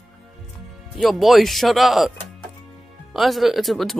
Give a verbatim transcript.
Yo, boy, shut up. It's, it's, it's